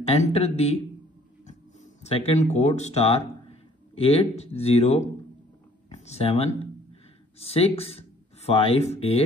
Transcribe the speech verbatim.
enter the second code star eight zero seven six five eight